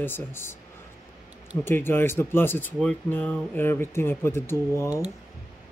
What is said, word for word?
Okay guys, the plus it's worked now, everything. I put the dual wall.